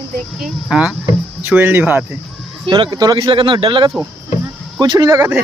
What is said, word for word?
देख के हाँ छुएल नहीं भाते तोरा तोरा किसी लगा था डर लगा था कुछ नहीं लगा था।